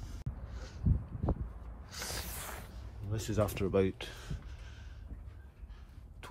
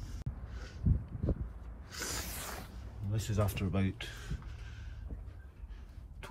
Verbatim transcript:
This is after about